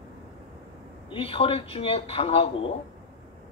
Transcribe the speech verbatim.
이 혈액 중에 강하고